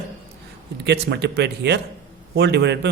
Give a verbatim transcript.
it gets multiplied here, whole divided by